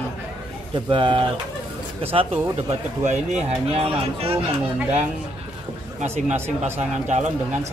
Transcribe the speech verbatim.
Debat ke satu, debat kedua ini hanya mampu mengundang masing-masing pasangan calon dengan